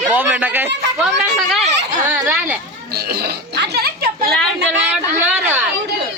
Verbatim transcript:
బొమ్మెండకాయ బొమ్మెండకాయ రాలే